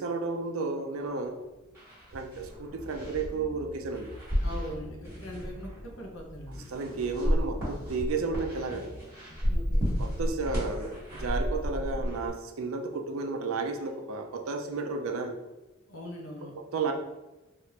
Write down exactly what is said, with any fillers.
చదవడం ముందు నేను అంటే scooty front brake నొక్కేసానండి. Front brake నొక్కితే పడిపోతుంది. అసలు ఇంకేముందని మొత్తం తీగేసేవాడు నాకు ఇలాగా మొత్తం జారిపోతే అలాగా నా స్కిన్ అంతా కొట్టుకుపోయింది అనమాట. లాగేసింది. కొత్త సిమెంట్ రోడ్ కదా, అవునండి, మొత్తం లాగా